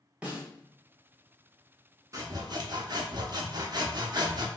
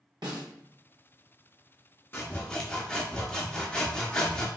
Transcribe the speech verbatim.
(no speech)